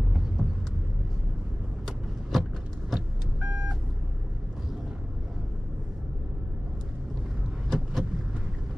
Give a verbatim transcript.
(no speech)